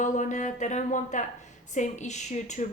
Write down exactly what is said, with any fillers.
on a, they don't want that same issue to